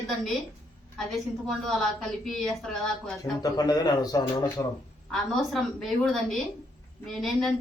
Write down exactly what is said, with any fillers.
అండి అదే చింతపండు అలా కలిపి వేస్తారు కదా చింతపండు అనవసరం అనవసరం వేయకూడదండి. నేనేంటంటే